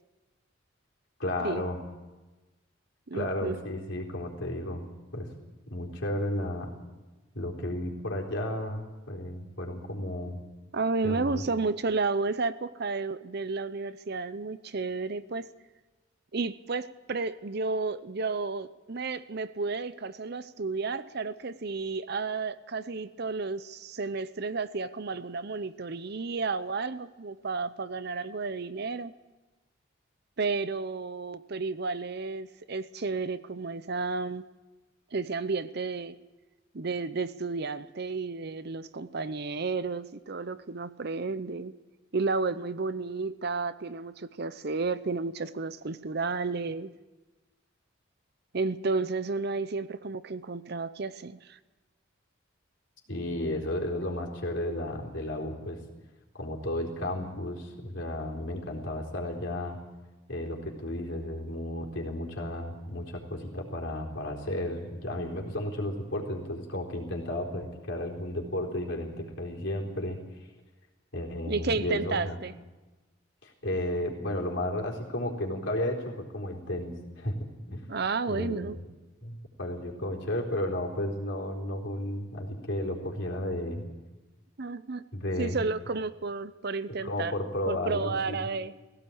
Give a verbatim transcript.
Sí, Claro, no, claro, pues, sí, sí, como te digo, pues muy chévere la, lo que viví por allá, fue- fueron como a mí me gustó temas, mucho la U, esa época de, de la universidad es muy chévere, pues, y pues pre- yo, yo me, me pude dedicar solo a estudiar, claro que sí, a, casi todos los semestres hacía como alguna monitoría o algo, como para ganar algo de dinero, pero, pero igual es, es chévere como esa, ese ambiente de, de, de estudiante y de los compañeros y todo lo que uno aprende. Y la U es muy bonita, tiene mucho que hacer, tiene muchas cosas culturales. Entonces uno ahí siempre como que encontraba qué hacer. sí, eso, eso es lo más chévere de la, de la U, pues como todo el campus, o sea, a mí me encantaba estar allá, eh, lo que tú dices, es mu- tiene mucha, mucha cosita para, para hacer, ya a mí me gustan mucho los deportes, entonces como que intentaba practicar algún deporte diferente casi siempre, ¿Y qué eh, y eso. intentaste? Eh, bueno, lo más así como que nunca había hecho fue como el tenis. Ah, Eh, bueno. Me pareció como chévere, pero no, pues no, no fue un- así que lo cogiera de, Ajá. Sí, de, solo como por, por como por intentar, por probarlo, probar a sí. ver.